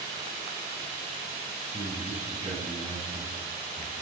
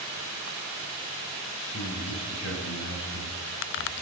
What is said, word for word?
Mm, just a second.